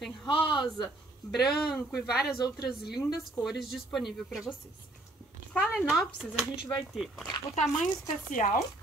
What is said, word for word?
Tem rosa, branco e várias outras lindas cores disponíveis para vocês. Phalaenopsis a gente vai ter o tamanho especial,